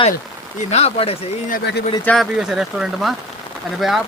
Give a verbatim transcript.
એ ના પડે છે, એ અહીંયા બેઠી બેઠી ચા પીવે છે રેસ્ટોરન્ટમાં. અને ભાઈ